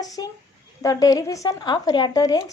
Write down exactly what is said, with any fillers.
The derivation of Radared range